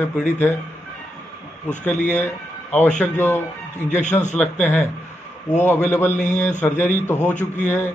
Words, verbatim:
पीड़ित है, उसके लिए आवश्यक जो इंजेक्शंस लगते हैं वो अवेलेबल नहीं है। सर्जरी तो हो चुकी है।